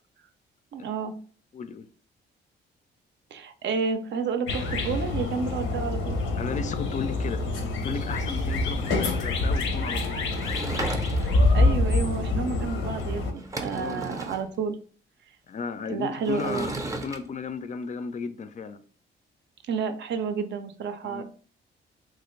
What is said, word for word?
آه. قولي، قولي. آآ كنت عايزة أقول لك رُحت الجونة هي جنب الغردقة على طول. أنا لسه كنت هاقول لِك كده، كنت هاقول لِك أحسن مكانين تروحوا الغردقة والجونة على طول. أيوه، أيوه عشان هُم جنب بعض يا ابني فعلى طول. أنا لأ حلوة الجونة أوي. الجونة الجونة جامدة، جامدة، جامدة جدًا فعلًا. لأ حلوة جدًا إمم. بصراحة.